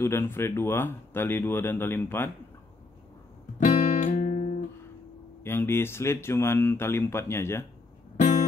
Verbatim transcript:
dan fret dua, tali dua dan tali empat. Yang di slide cuman tali empatnya aja.